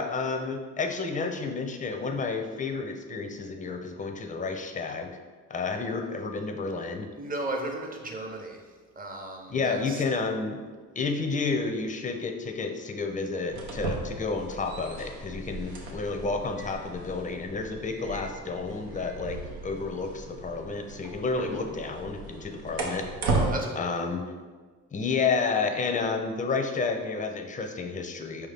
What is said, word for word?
Um, actually, now that you mention it, one of my favorite experiences in Europe is going to the Reichstag. Uh, have you ever been to Berlin? No, I've never been to Germany. Um, yeah, you can. Um, if you do, you should get tickets to go visit to to go on top of it, because you can literally walk on top of the building, and there's a big glass dome that like overlooks the Parliament, so you can literally look down into the Parliament. That's cool. Um, yeah, and um, the Reichstag, you know, has an interesting history.